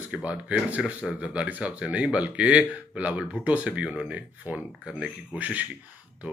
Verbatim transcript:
उसके बाद फिर सिर्फ जरदारी साहब से नहीं बल्कि बिलावल भुट्टो से भी उन्होंने फ़ोन करने की कोशिश की। तो